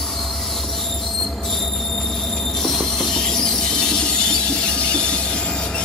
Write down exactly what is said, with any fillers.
(no speech)